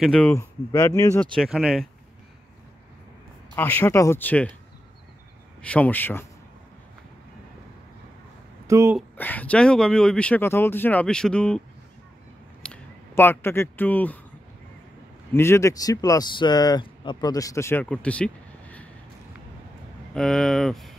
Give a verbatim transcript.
কিন্তু bad news হচ্ছে এখানে আসাটা হচ্ছে সমস্যা। তো যাই হোক, আমি ওই বিষয়ে কথা বলতেছি না। আমি শুধু পার্কটাকে একটু নিজে দেখছি, প্লাস আপনাদের সাথে শেয়ার করতেছি।